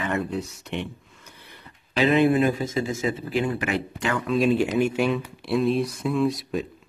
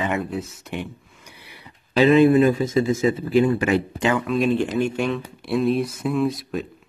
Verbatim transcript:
out of this tin. I don't even know if I said this at the beginning, but I doubt I'm gonna get anything in these things, but